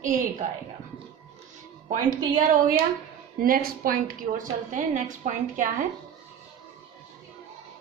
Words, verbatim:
एक आएगा। Point clear हो गया। नेक्स्ट पॉइंट की ओर चलते हैं। नेक्स्ट पॉइंट क्या है,